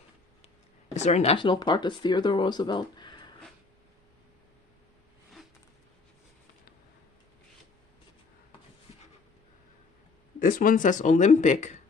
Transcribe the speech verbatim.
Is there a national park that's Theodore Roosevelt? This one says Olympic